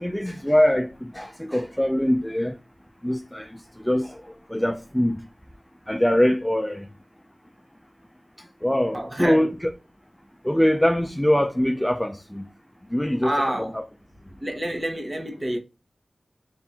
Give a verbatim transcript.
think this is why I could think of traveling there most times to just for their food and their red oil. Wow. So okay, that means you know how to make afan soup. The way you just talk about Wow. afan soup. Let, let, me, let me let me tell you.